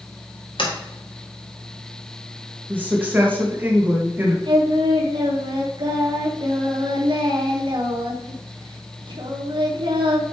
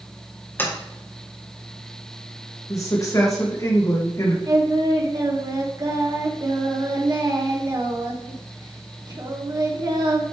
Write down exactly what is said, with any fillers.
The success of England in